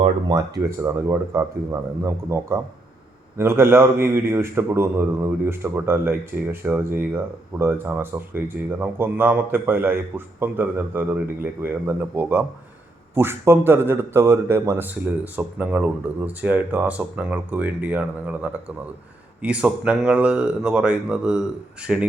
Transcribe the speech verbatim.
ഒരുപാട് മാറ്റി വെച്ചതാണ്, ഒരുപാട് കാത്തിരുന്നതാണ്. എന്ന് നമുക്ക് നോക്കാം. നിങ്ങൾക്ക് എല്ലാവർക്കും ഈ വീഡിയോ ഇഷ്ടപ്പെടുമെന്ന് വരുന്നു. വീഡിയോ ഇഷ്ടപ്പെട്ടാൽ ലൈക്ക് ചെയ്യുക, ഷെയർ ചെയ്യുക, കൂടാതെ ചാനൽ സബ്സ്ക്രൈബ് ചെയ്യുക. നമുക്ക് ഒന്നാമത്തെ ഫയലായി പുഷ്പം തിരഞ്ഞെടുത്തവരുടെ റീഡിങ്ങിലേക്ക് വേഗം തന്നെ പോകാം. പുഷ്പം തിരഞ്ഞെടുത്തവരുടെ മനസ്സിൽ സ്വപ്നങ്ങളുണ്ട്. തീർച്ചയായിട്ടും ആ സ്വപ്നങ്ങൾക്ക് വേണ്ടിയാണ് നിങ്ങൾ നടക്കുന്നത്. ഈ സ്വപ്നങ്ങൾ എന്ന് പറയുന്നത് ശനി